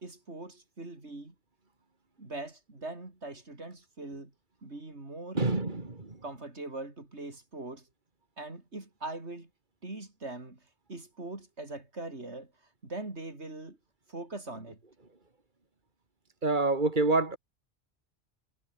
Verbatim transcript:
sports will be best, then the students will be more comfortable to play sports. And if I will teach them sports as a career, then they will focus on it. Uh, okay, what